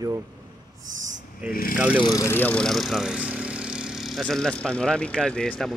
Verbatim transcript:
yo el cable volvería a volar otra vez. Estas son las panorámicas de esta montaña.